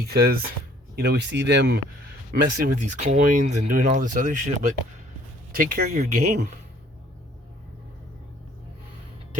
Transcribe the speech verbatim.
because, you know, we see them messing with these coins and doing all this other shit, but take care of your game.